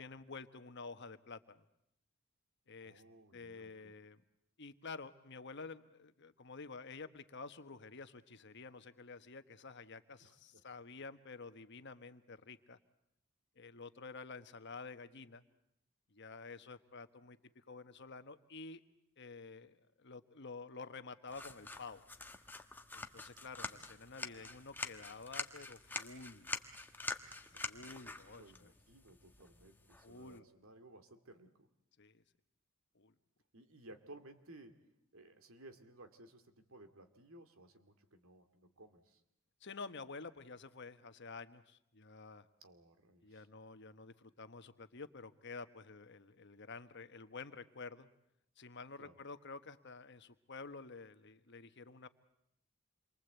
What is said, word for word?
viene envuelto en una hoja de plátano. Uy, no, qué Este, y claro, mi abuela, eh, como digo, ella aplicaba su brujería, su hechicería, no sé qué le hacía, que esas hallacas sabían, pero divinamente ricas. El otro era la ensalada de gallina, ya eso es plato muy típico venezolano, y eh, lo, lo- lo remataba con el pavo. Entonces, claro, en la cena navideña uno quedaba, pero full, full, no, me eso es imagino totalmente, suena, full, suena algo bastante rico. sí, sí, full, full. ¿Y, y actualmente eh, sigues teniendo acceso a este tipo de platillos o hace mucho que no, que no comes? Sí, no, mi abuela pues ya se fue hace años, ya, Oh, ya rayos. no, ya no disfrutamos de esos platillos, pero queda pues el, el- el gran, re- el buen recuerdo. Si mal no Claro. recuerdo, creo que hasta en su pueblo le, le- le erigieron una